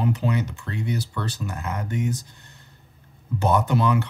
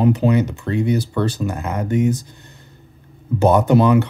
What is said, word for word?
one point, the previous person that had these bought them on